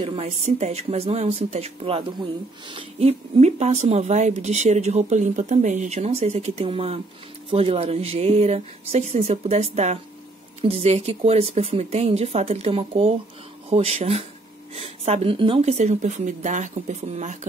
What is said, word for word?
cheiro mais sintético, mas não é um sintético pro lado ruim. E me passa uma vibe de cheiro de roupa limpa também, gente. Eu não sei se aqui tem uma flor de laranjeira. Sei que assim, se eu pudesse dar, dizer que cor esse perfume tem, de fato ele tem uma cor roxa. Sabe? Não que seja um perfume dark, um perfume marcante.